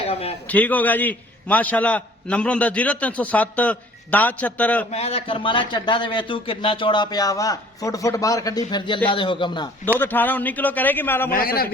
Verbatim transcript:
ठीक हो गया जी माशाल्लाह। नंबर हुंदा जीरो तीन सौ सत्त दस छत्तर। मैं दा करमाला चड्डा दे वे तू कितना चौड़ा पिया वा फुट फुट बाहर कड्डी फिरदी अल्लाह दे हुक्म नाल। दुध अठारह उन्नीस किलो करेगी मैडम।